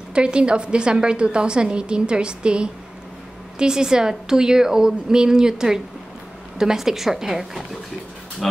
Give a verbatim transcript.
thirteenth of December two thousand eighteen, Thursday. This is a two-year-old male neutered domestic short haircut.